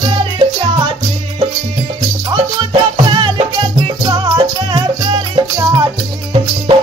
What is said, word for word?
मेरी चाची अबू जहल के दिखा दे मेरी चाची।